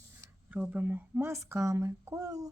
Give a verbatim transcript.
робимо мазками коло